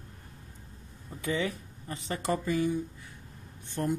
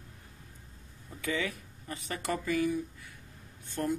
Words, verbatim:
Okay, I start copying from